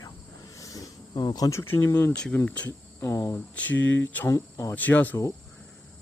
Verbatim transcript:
어, 건축주님은 지금 지, 어, 지, 정, 어, 지하수